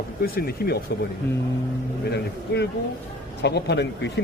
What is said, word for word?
끌 수 있는 힘이 없어버리는. 음... 왜냐면 끌고 작업하는 그 힘